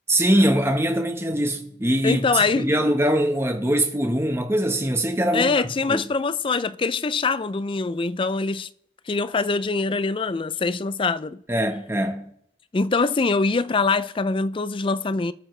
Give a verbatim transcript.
Sim, eu- a minha também tinha disso. E, e Então, você aí podia alugar um, um, dois por um, uma coisa assim. Eu sei que era É, tinha umas vantajoso. promoções, né? Porque eles fechavam domingo, então eles queriam fazer o dinheiro ali no, na sexta e no sábado. É, é. Então, assim, eu ia pra lá e ficava vendo todos os lançamentos.